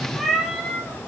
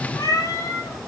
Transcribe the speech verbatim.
(no speech)